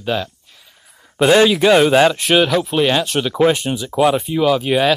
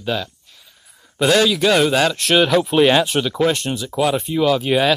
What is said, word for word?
that. But there you go. That should hopefully answer the questions that quite a few of you asked.